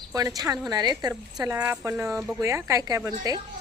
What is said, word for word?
पण छान होणार आहे. तर चला आपण बघूया काय काय बनते.